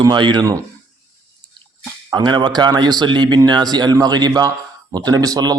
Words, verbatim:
ുമായിരുന്നു. അങ്ങനെ വക്കാന യുസല്ലി ബിന്നാസി അൽ മഗ്രിബ, മുത്തുനബി സ്വല്ലല്ലാഹു